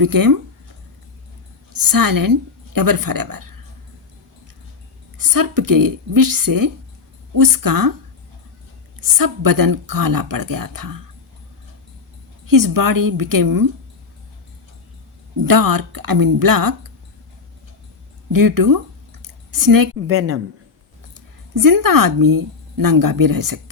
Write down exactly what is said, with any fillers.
became silent ever forever. सर्प के विष से उसका सब बदन काला पड़ गया था. His body became dark, I mean black, due to snake venom. जिंदा आदमी नंगा भी रह सकता